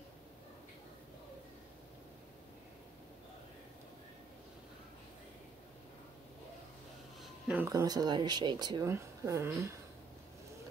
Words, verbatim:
I'm going with a lighter shade too. Um,